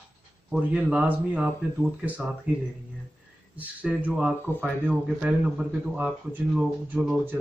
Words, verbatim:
और ये लाजमी आपने दूध के साथ ही लेनी है। इससे जो आपको फ़ायदे होंगे, पहले नंबर पे तो आपको जिन लोग जो लोग